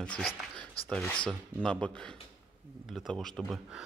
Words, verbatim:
ставится на бок для того, чтобы